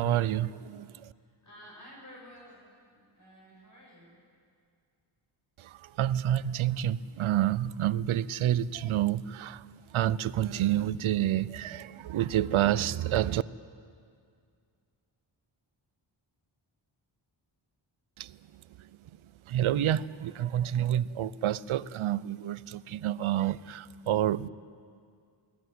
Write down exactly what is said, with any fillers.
How are you? Uh, I'm very well. Uh, how are you? I'm fine, thank you. Uh, I'm very excited to know and to continue with the with the past uh, talk. Hello, yeah, we can continue with our past talk. Uh, we were talking about our